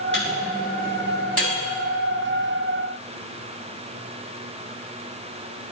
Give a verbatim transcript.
(no speech)